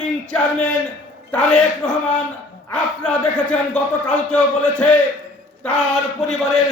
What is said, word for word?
chairman Tarique Rahman আপনারা দেখেছেন গতকালকেও বলেছে তার পরিবারের